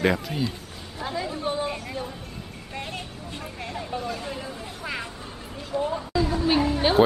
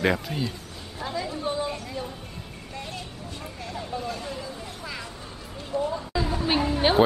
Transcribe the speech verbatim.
Đẹp thế nhỉ. Mình nếu